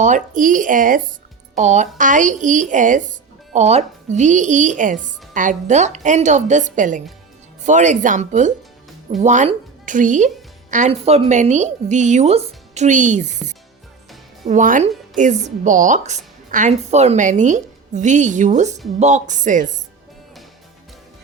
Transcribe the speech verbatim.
or E S or I E S or V E S at the end of the spelling. For example, one tree, and for many we use trees. One is box, and for many we use boxes.